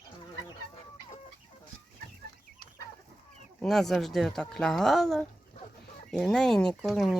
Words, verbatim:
Вона завжди отак лягала, і в неї ніколи ні